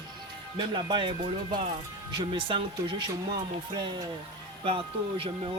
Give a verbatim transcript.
Même là-bas à Bolova, je me sens toujours chez moi, mon frère. Partout, je me